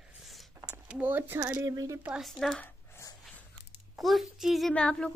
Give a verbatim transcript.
बहुत सारे मेरे पास ना। कुछ चीजें मैं आप लोग